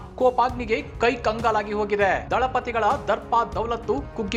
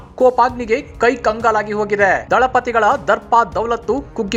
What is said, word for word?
ಕೋಪಾಗ್ನಿಗೆ ಕೈ ಕಂಗಾಲಾಗಿ ಹೋಗಿದೆ. ದಳಪತಿಗಳ ದರ್ಪ ದೌಲತ್ತು ಕುಗ್ಗಿ